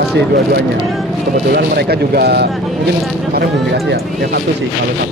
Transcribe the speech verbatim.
Masih dua-duanya. Kebetulan mereka juga mungkin kemarin belum dikasih ya. Yang satu sih, kalau satu